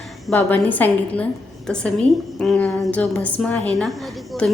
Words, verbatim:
बाबांनी सांगितलं तसं मी जो भस्म आहे ना तो